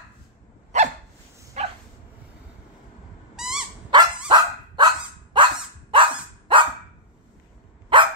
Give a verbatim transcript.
(no speech)